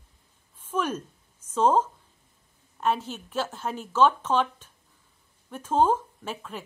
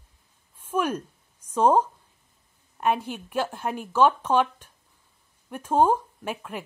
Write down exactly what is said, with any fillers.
full. So, and he got, and he got caught with who? McGregor.